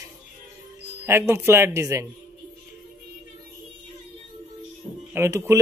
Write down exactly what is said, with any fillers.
একদম flat design. আমি একটু খুলে